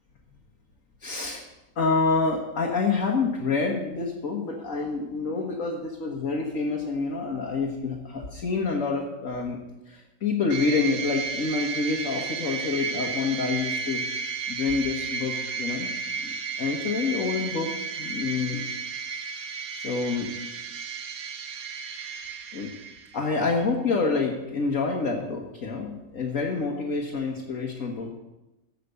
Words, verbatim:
Uh, I, I haven't read this book, but I know because this was very famous, and you know, I've seen a lot of um, people reading it. Like in my previous office, also, like uh, one guy used to bring this book, you know, and it's a very old book. Mm, so I I hope you're like enjoying that book. You know, it's very motivational, inspirational book.